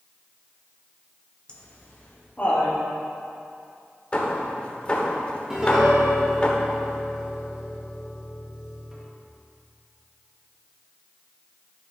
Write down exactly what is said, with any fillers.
Hi.